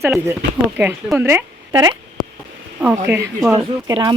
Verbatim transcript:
okay ಅಂದರೆ ತಾರೆ okay okay Rama